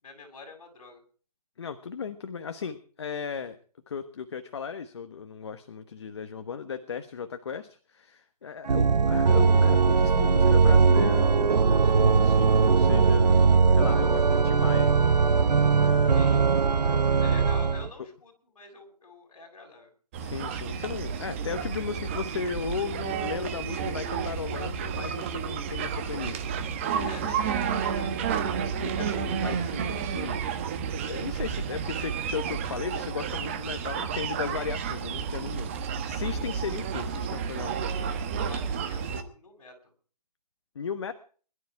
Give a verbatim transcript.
Minha memória é uma droga. Não, tudo bem, tudo bem. Assim, é, o, que eu, o que eu ia te falar era isso. Eu, eu não gosto muito de Legião Urbana, detesto o Jota Quest. É, eu, eu quero que música brasileira, ou seja, sei lá, eu gosto de Tim Maia. É legal, eu não escuto, mas eu, eu, é agradável. Sim, sim. É, tem o tipo de música que você ouve, lembra da música e vai cantar o mas não tem muita feliz. Não sei se é porque você, pelo que eu falei, você gosta muito de metal, entende das variações, eu não entendo muito. System seria isso. No metal. New metal?